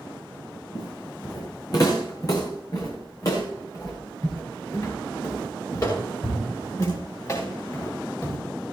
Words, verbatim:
(no speech)